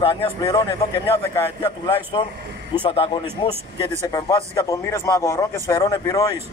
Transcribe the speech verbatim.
Ο Ουκρανίας πληρώνει εδώ και μια δεκαετία τουλάχιστον τους ανταγωνισμούς και τις επεμβάσεις για το μοίρασμα αγορών και σφαιρών επιρροής.